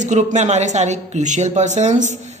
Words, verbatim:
group में हमारे सारे क्रूशियल पर्सन्स